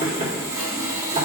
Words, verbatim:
(no speech)